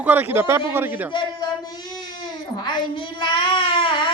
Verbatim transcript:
করে কিটা পেপো করে কিটা